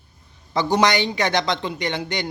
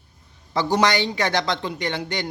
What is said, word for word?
Pag kumain ka, dapat konti lang din.